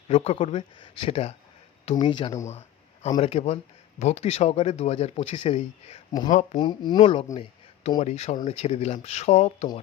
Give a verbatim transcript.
রক্ষা করবে সেটা তুমিই জানো মা। আমরা কেবল ভক্তি সহকারে দু হাজার পঁচিশের এই মহাপুণ্য লগ্নে তোমারই স্মরণে ছেড়ে দিলাম সব তোমার।